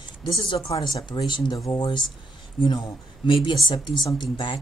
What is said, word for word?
This is a card of separation, divorce, you know, maybe accepting something back